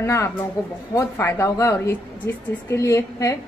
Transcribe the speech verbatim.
ना आप लोगों को बहुत फ़ायदा होगा। और ये जिस चीज़ के लिए है